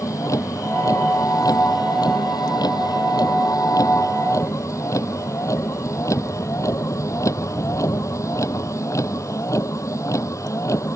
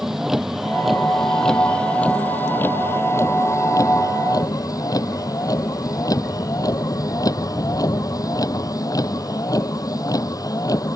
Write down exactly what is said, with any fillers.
(no speech)